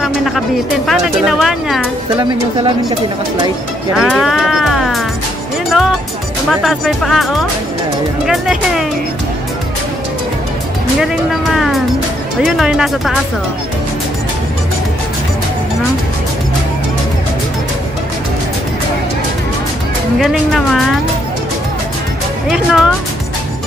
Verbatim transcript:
Kami nakabitin. Paano uh, ginawa niya? Salamin, yung salamin kasi naka-slide. Ah, yun o. Tumataas pa yung paa o. Ang galing. Ang galing naman. Ayun o, yung nasa taas o. Ano? Ang galing naman. Ayun o.